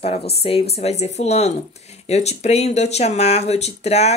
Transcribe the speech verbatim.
para você e você vai dizer: fulano, eu te prendo, eu te amarro, eu te trago